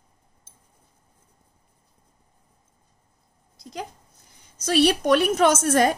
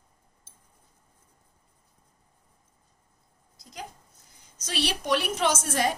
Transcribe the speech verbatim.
ठीक है। सो so, ये पोलिंग प्रोसेस है,